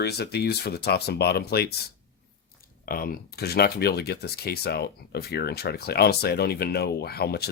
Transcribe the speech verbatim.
that these for the tops and bottom plates, um, because you're not going to be able to get this case out of here and try to clean. Honestly, I don't even know how much